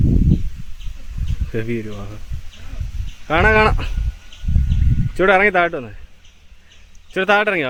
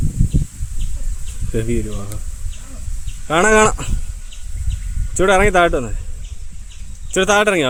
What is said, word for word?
രവി വരുവാ കാണാം കാണാം ഇച്ചിരി ഇറങ്ങി താഴോട്ട് വന്നേ ഇച്ചിരി താഴോട്ട് ഇറങ്ങിയോ